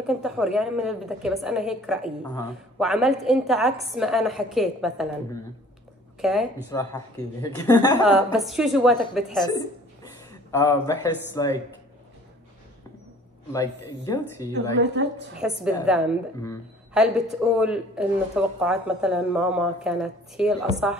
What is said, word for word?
انت حر يعني من اللي بدك اياه، بس انا هيك رايي. أه. وعملت انت عكس ما انا حكيت مثلا. مم. اوكي مش راح احكي لك. اه بس شو جواتك بتحس؟ اه بحس لايك لايك guilty لايك بحس بالذنب. هل بتقول انه توقعات مثلا ماما كانت هي الاصح